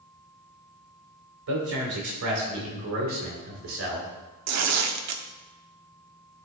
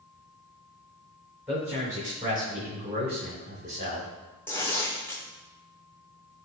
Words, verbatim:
Both terms express the engrossment of the cell.